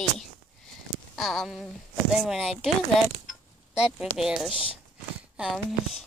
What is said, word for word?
Um, but then when I do that, that reveals um,